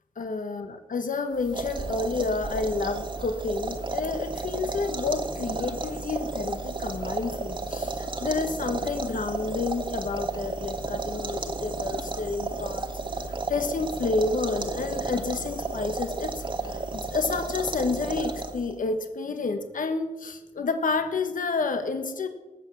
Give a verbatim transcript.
Uh, as I mentioned earlier, I love cooking. It, it feels like both creativity and therapy combined for me. There is something grounding about it, like cutting vegetables, stirring pots, tasting flavors, and adjusting spices. It's, it's a, such a sensory expe- experience. And the part is the instant